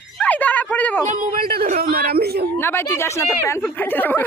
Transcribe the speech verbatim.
এই দাঁড়া পড়ে যাবো মোবাইলটা ধরো আমার আমি না ভাই তুই যাস না তো প্যান্ট ফুল ফাটে যাবো